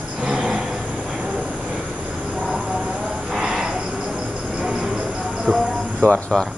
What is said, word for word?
Tuh, suar-suar.